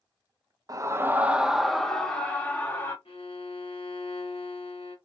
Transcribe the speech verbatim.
(no speech)